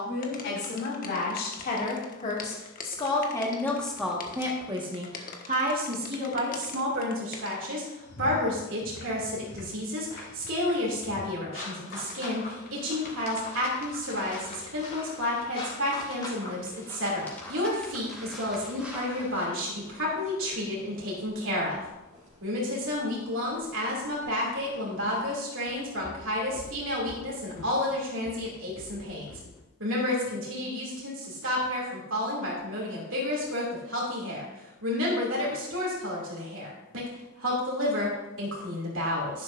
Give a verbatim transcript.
wound, eczema, rash, tetanus, herpes, scald head, milk scald, plant poisoning, hives, mosquito bites, small burns or scratches, barber's itch, parasitic diseases, scaly or scabby eruptions of the skin, itching piles, acne, psoriasis, pimples, blackheads, cracked hands and lips, et cetera. Your feet, as well as any part of your body, should be properly treated and taken care of. Rheumatism, weak lungs, asthma, backache, lumbago, strains, bronchitis, female weakness, and all other transient aches and pains. Remember its continued use tends to stop hair from falling by promoting a vigorous growth of healthy hair. Remember that it restores color to the hair, help the liver, and clean the bowels.